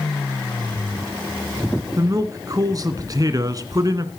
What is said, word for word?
The milk cools the potatoes, put in a